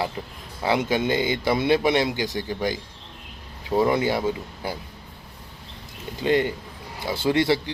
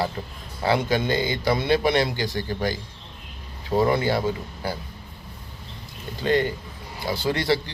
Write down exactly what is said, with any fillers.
આટો આમ કરીને એ તમને પણ એમ કહેશે કે ભાઈ છોરો નહીં આ બધું એમ. એટલે અસુરી શક્તિ